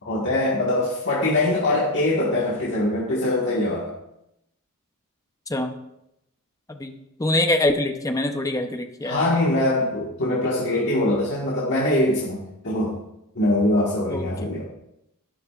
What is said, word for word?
होते हैं मतलब फोर्टी नाइन और एट होता है फिफ्टी सेवन, फिफ्टी सेवन सही जवाब अच्छा, अभी तूने कैलकुलेट किया, मैंने थोड़ी कैलकुलेट किया है। हाँ यार। नहीं मैं, तूने प्लस एट ही बोला था शायद, मतलब मैंने एट सुना। चलो मैं वही आपसे वही याद ओके। हो गया।